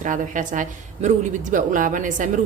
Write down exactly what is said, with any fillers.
tiraado waxay tahay mar waliba dib u laabanaysa